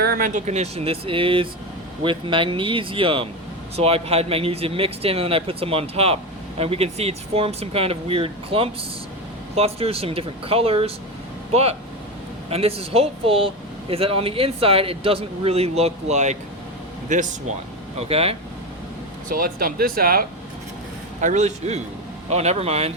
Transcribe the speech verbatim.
Experimental condition, this is with magnesium. So I've had magnesium mixed in and then I put some on top. And we can see it's formed some kind of weird clumps, clusters, some different colors. But, and this is hopeful, is that on the inside it doesn't really look like this one, okay? So let's dump this out. I really, ooh, oh, never mind.